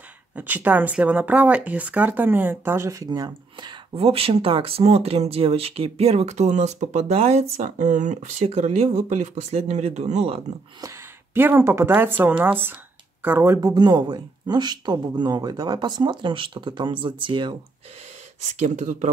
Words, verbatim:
Читаем слева направо, и с картами та же фигня. В общем так, смотрим, девочки. Первый, кто у нас попадается, о, все короли выпали в последнем ряду. Ну ладно. Первым попадается у нас король бубновый. Ну что, бубновый, давай посмотрим, что ты там затеял. С кем ты тут